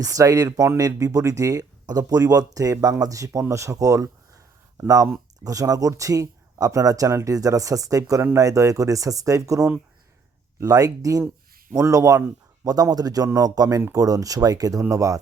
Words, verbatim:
ইসরায়েলের পণ্যের বিপরীতে অথবা পরিবর্তে বাংলাদেশি পণ্য সকল নাম ঘোষণা করছি। আপনারা চ্যানেলটি যারা সাবস্ক্রাইব করেন নাই দয়া করে সাবস্ক্রাইব করুন, লাইক দিন, মূল্যবান মতামতের জন্য কমেন্ট করুন। সবাইকে ধন্যবাদ।